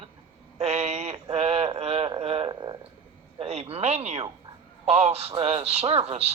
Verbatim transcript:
a, a, a, a menu of uh, service